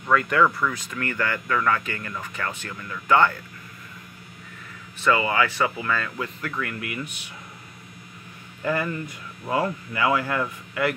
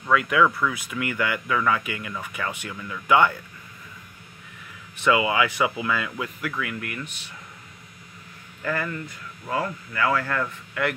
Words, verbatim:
right there proves to me that they're not getting enough calcium in their diet. So I supplement with the green beans, and well, now I have egg